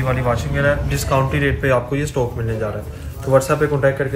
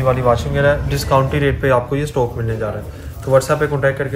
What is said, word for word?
वाली वॉशिंग है डिस्काउंटी रेट पे आपको ये स्टॉक मिलने जा रहा है। तो व्हाट्सएप पे कॉन्टैक्ट करके